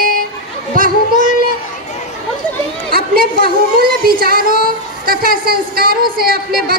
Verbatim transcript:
बहुमूल्य अपने बहुमूल्य विचारों तथा संस्कारों से अपने